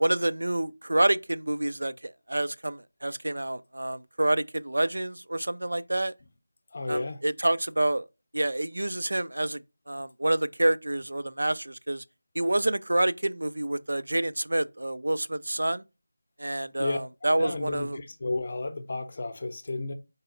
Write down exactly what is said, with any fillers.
one of the new Karate Kid movies that ca- has come has came out, um, Karate Kid Legends or something like that. Oh Um, yeah. it talks about yeah, it uses him as a um, one of the characters or the masters because he was in a Karate Kid movie with uh, Jaden Smith, uh, Will Smith's son, and Yeah, um, that that was one one didn't of do so well at the box office, didn't it?